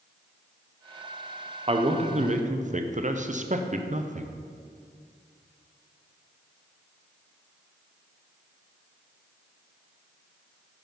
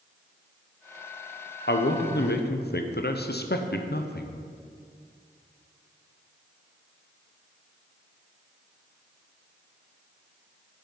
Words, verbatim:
I wanted to make him think that I suspected nothing.